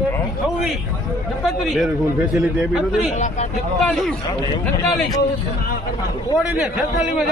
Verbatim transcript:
છવ્વીસ એકત્રીસ ફેસિલિટી આપી નથી એકતાલીસ એકતાલીસ ઓળીને છેતાલીસ